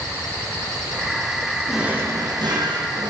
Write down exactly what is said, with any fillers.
(no speech)